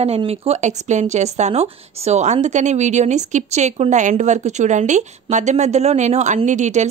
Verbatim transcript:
నేను మీకు ఎక్స్ప్లెయిన్ చేస్తాను. సో అందుకని వీడియోని స్కిప్ చేయకుండా ఎండ్ వరకు చూడండి. మధ్య మధ్యలో నేను అన్ని డీటెయిల్స్